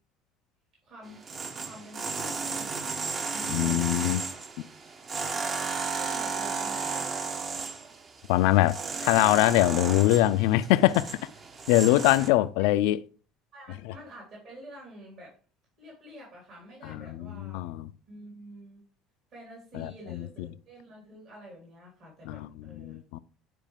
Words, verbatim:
ความความเป็นประมาณแบบถ้าเราแล้วเดี๋ยวรู้เรื่องใช่ไหม เดี๋ยวรู้ตอนจบอะไรอย่างงี้มันอาจจะเป็นเรื่องแบบเรียบๆอะค่ะไม่ได้แบบว่าอืมแฟนตาซีหรือตื่นเต้นระทึกอะไรแบบนี้ค่ะแต่แบบเออ